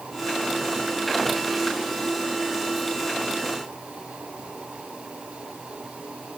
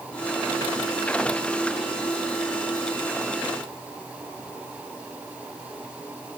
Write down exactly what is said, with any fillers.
(no speech)